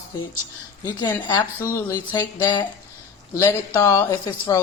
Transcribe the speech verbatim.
stitch. You can absolutely take that, let it thaw if it's frozen.